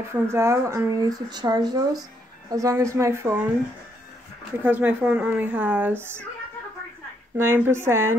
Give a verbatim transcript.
Phones out and we need to charge those, as long as my phone, because my phone only has nine percent.